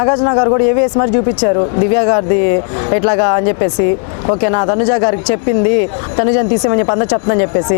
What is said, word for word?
నాగార్జున గారు కూడా ఏవిఎస్ మరి చూపించారు దివ్య గారిది ఎట్లాగా అని చెప్పేసి, ఓకేనా తనుజ గారికి చెప్పింది తనుజని తీసేమని చెప్పి అందరూ చెప్తుందని చెప్పేసి.